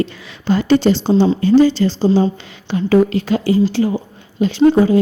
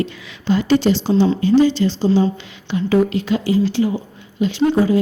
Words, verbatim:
party చేసుకుందాం, enjoy చేసుకుందాం కంటూ ఇక ఇంట్లో లక్ష్మి గొడవ